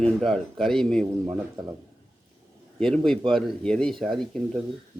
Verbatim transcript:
என்றால் கரையுமே உன் மனத்தளம். எறும்பை பாரு, எதை சாதிக்கின்றது?